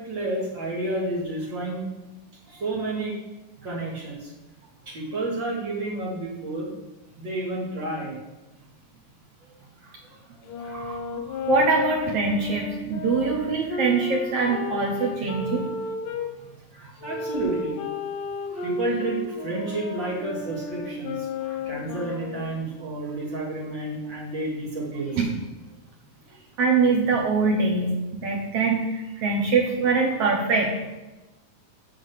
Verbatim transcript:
countless ideas is destroying so many connections. People are giving up before they even try. What about friendships? Do you feel friendships are also changing? Absolutely. People treat friendship like a subscriptions, cancel anytime or disagreement and they disappears. I miss the old days. Back then, friendships weren't perfect.